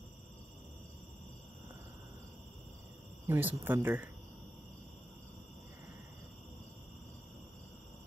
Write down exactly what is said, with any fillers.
Give me some thunder.